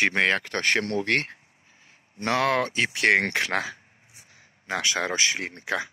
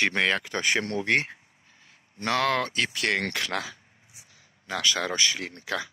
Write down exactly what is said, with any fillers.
lecimy, jak to się mówi. No i piękna nasza roślinka.